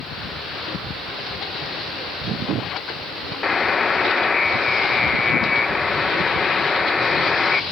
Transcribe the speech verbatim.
(no speech)